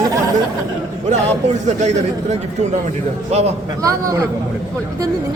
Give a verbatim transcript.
ഒരു ആപ്പ് വിളിച്ച് സെറ്റാക്കി തരും ഇത്രയും ഗിഫ്റ്റ് കൊണ്ടുപോകാൻ വേണ്ടിയിട്ട്. വാ വാ.